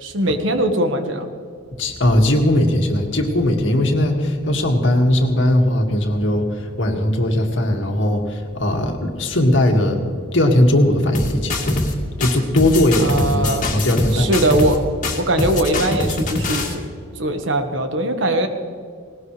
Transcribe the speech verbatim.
是每天都做吗？这样？啊、呃，几乎每天现在几乎每天，因为现在要上班，上班的话，平常就晚上做一下饭，然后啊、呃，顺带的第二天中午的饭一起做，就是多做一个，呃、然后第二天饭。是的，我我感觉我一般也是就是做一下比较多，因为感觉。